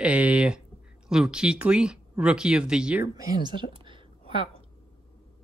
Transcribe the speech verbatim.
a Luke Kuechly Rookie of the Year. Man, is that a... Wow.